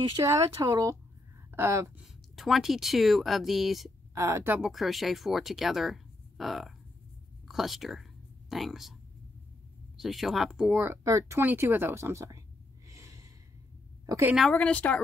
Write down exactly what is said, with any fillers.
You should have a total of twenty-two of these uh, double crochet four together uh, cluster things. So she'll have four or twenty-two of those, I'm sorry. Okay, now we're going to start